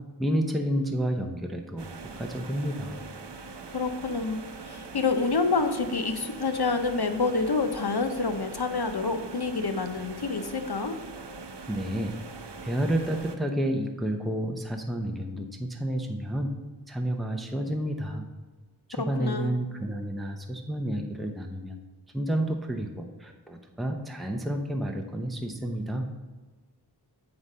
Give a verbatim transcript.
미니 챌린지와 연결해도 효과적입니다. 그렇구나. 이런 운영 방식이 익숙하지 않은 멤버들도 자연스럽게 참여하도록 분위기를 만드는 팁이 있을까? 네, 대화를 따뜻하게 이끌고 사소한 의견도 칭찬해주면 참여가 쉬워집니다. 그렇구나. 초반에는 근황이나 소소한 이야기를 나누면 긴장도 풀리고 모두가 자연스럽게 말을 꺼낼 수 있습니다.